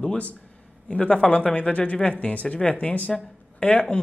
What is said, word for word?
Duas, ainda está falando também da de advertência. A advertência é um